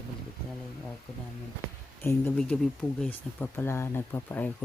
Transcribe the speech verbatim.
Balik na lang yung aircon namin. Eh, gabi-gabi po guys, nagpapala, nagpapa-aircon.